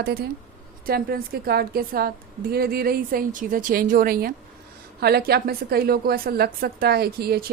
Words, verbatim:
आते थे टेम्परेंस के कार्ड के साथ, धीरे धीरे ही सही चीज़ें चेंज हो रही हैं। हालांकि आप में से कई लोगों को ऐसा लग सकता है कि ये